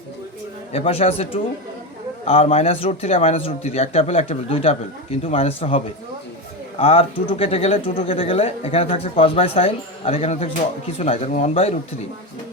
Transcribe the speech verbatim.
এপাশে আছে টু আর minus root three আর minus root three, একটা অ্যাপেল একটা অ্যাপেল দুইটা অ্যাপেল, কিন্তু মাইনাসটা হবে। আর টু টু কেটে গেলে টু টু কেটে গেলে এখানে থাকছে কস বাই সাইন, আর এখানে থাকছে কিছু নাই, যেমন ওয়ান বাই রুট থ্রি।